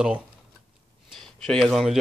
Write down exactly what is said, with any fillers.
little show you guys what I'm going to do.